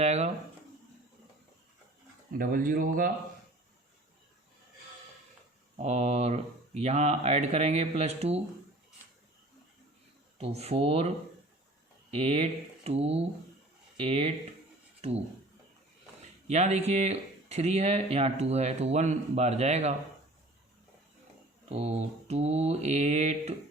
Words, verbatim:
जाएगा, double zero होगा और यहाँ ऐड करेंगे प्लस टू तो four eight to eight to. यहाँ देखिए थ्री है, यहाँ टू है तो वन बार जाएगा तो टू एट